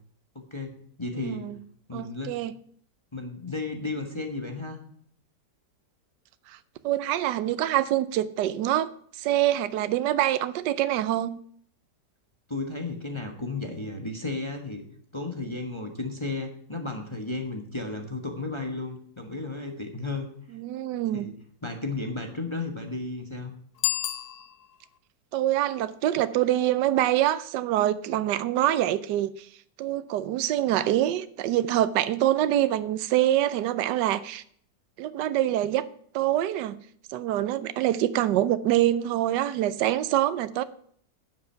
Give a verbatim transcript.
Ok, vậy Ừ, thì mình ok. lên mình đi đi bằng xe gì vậy ha? Tôi thấy là hình như có hai phương tiện á, xe hoặc là đi máy bay, ông thích đi cái nào hơn? Tôi thấy thì cái nào cũng vậy à. Đi xe á thì tốn thời gian ngồi trên xe, nó bằng thời gian mình chờ làm thủ tục máy bay luôn. Đồng ý là máy bay tiện hơn. Ừm, Thì bà kinh nghiệm bà trước đó thì bà đi sao? tôi á, lần trước là tôi đi máy bay á, xong rồi lần nào ông nói vậy thì tôi cũng suy nghĩ, tại vì thời bạn tôi nó đi bằng xe thì nó bảo là lúc đó đi là giấc tối nè, xong rồi nó bảo là chỉ cần ngủ một đêm thôi á là sáng sớm là tới